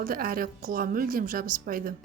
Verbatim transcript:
әрі қолға мүлдем жабыспайды.